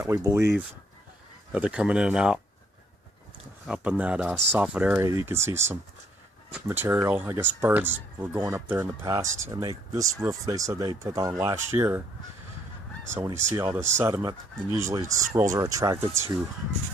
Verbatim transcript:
We believe that they're coming in and out. Up in that uh, soffit area, you can see some material. I guess birds were going up there in the past, and they this roof they said they put on last year. So when you see all this sediment, then usually squirrels are attracted to